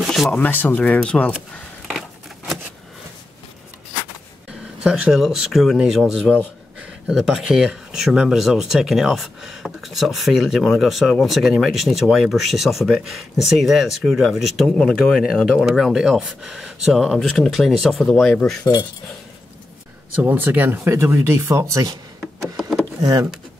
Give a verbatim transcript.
There's a lot of mess under here as well. There's actually a little screw in these ones as well at the back here. Just remembered as I was taking it off, I could sort of feel it didn't want to go. So once again, you might just need to wire brush this off a bit. You can see there the screwdriver just don't want to go in it, and I don't want to round it off. So I'm just going to clean this off with the wire brush first. So once again, a bit of W D forty um,